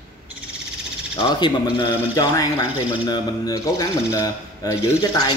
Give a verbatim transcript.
Đó, khi mà mình mình cho nó ăn các bạn thì mình mình cố gắng mình uh, giữ cái tay